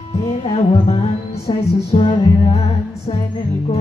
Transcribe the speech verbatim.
El agua mansa y su suave danza en el corazón.